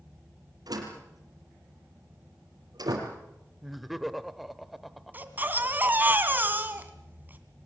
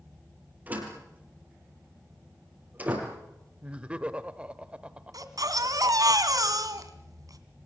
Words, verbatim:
(no speech)